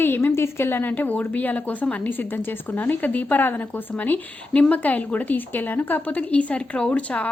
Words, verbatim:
ఏమేమి తీసుకెళ్ళానంటే ఓడి బియ్యాల కోసం అన్ని సిద్ధం చేసుకున్నాను. ఇక దీపారాధన కోసం అని నిమ్మకాయలు కూడా తీసుకెళ్ళాను. కాకపోతే ఈసారి క్రౌడ్ చాలా